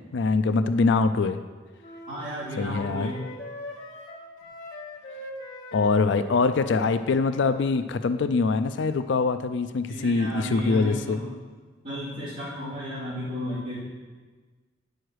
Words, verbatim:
मतलब बिना आउट हुए। सही है यार। और भाई और क्या चाहिए? आईपीएल मतलब अभी ख़त्म तो नहीं हुआ है ना शायद, रुका हुआ था बीच में किसी नहीं यार, इशू की वजह से। कल से स्टार्ट होगा यार, अभी तो आईपीएल।